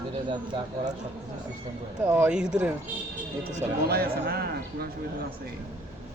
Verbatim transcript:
ইহুদের এই তো চলে। বলাই আছে না, কোরআন শরীফে আছে।